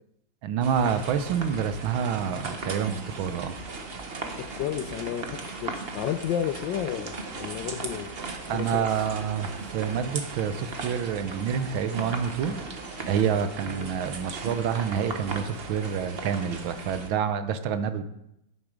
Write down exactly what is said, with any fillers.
انما بايثون درسناها تقريبا مستفاضه. اه. طب كويس، انا خدت كورس عملت بيها مشروع ولا برضه حاجه انا خاص؟ في ماده سوفت وير انجينيرنج تقريبا واحد و اتنين، هي كان المشروع بتاعها النهائي كان سوفت وير كامل، فده ده اشتغلناه